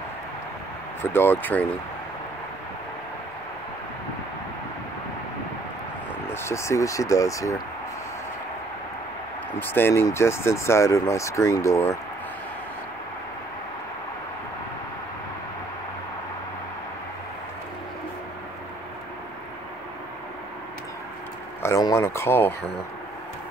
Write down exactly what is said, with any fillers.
for dog training. And let's just see what she does here. I'm standing just inside of my screen door. I don't want to call her